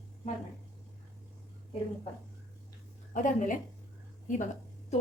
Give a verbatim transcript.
Mark ಮಾಡಿ ಎರಡು ಮುಕ್ಕಾಲು. ಅದಾದಮೇಲೆ ಇವಾಗ